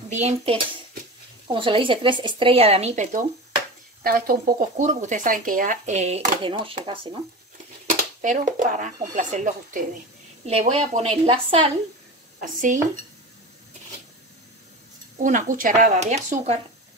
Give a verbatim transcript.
dientes, como se le dice, tres estrellas de anís, perdón. Esta vez está un poco oscuro porque ustedes saben que ya eh, es de noche casi, ¿no? Pero para complacerlos a ustedes. Le voy a poner la sal, así, una cucharada de azúcar